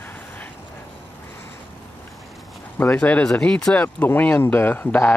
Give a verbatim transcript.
But they said as it heats up, the wind uh, dies.